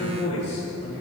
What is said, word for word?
voice